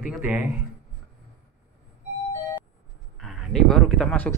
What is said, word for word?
Ingat ya. Nah, ini baru kita masuk